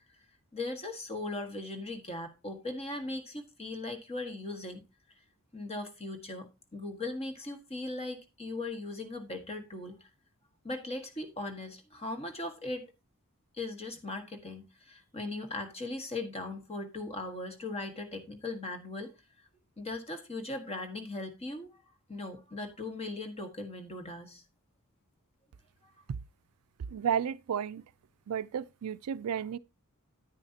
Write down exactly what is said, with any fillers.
There's a soul or visionary gap. OpenAI makes you feel like you are using the future. Google makes you feel like you are using a better tool. But let's be honest, how much of it is just marketing? When you actually sit down for two hours to write a technical manual, does the future branding help you? No, the two million token window does. Valid point, but the future branding